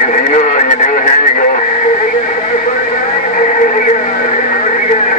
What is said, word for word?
You know what you do, here you go.